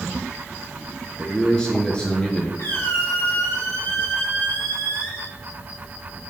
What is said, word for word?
But really seeing that something new to do.